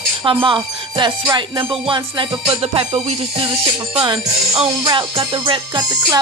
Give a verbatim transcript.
I'm off, that's right, number one sniper for the piper. We just do the shit for fun. On route, got the rep, got the clout.